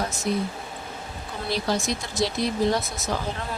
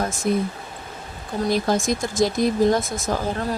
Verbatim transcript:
Komunikasi terjadi bila seseorang